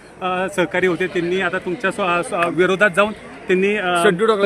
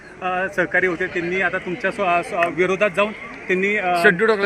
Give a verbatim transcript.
सहकारी होते त्यांनी आता तुमच्या विरोधात जाऊन त्यांनी